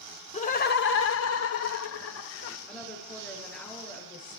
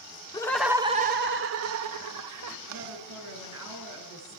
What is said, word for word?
And it recorded an hour of this